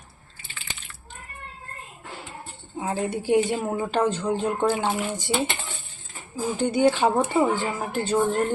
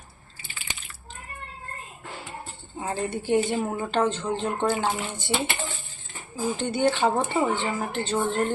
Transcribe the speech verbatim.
আর এদিকে এই যে মূলোটাও ঝোল ঝোল করে নামিয়েছি, রুটি দিয়ে খাবো তো ওই জন্য একটু ঝোল ঝোল